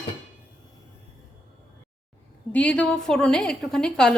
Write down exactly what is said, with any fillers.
দিয়ে দেবো ফোড়নে একটুখানি কালো